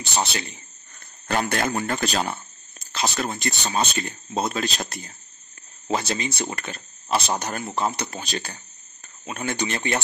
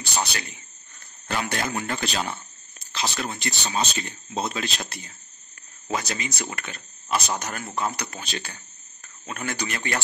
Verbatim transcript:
सांसें ली। रामदयाल मुंडा का जाना खासकर वंचित समाज के लिए बहुत बड़ी क्षति है। वह जमीन से उठकर असाधारण मुकाम तक पहुंचे थे। उन्होंने दुनिया को यह